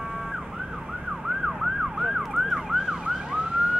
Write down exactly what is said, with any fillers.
(no speech)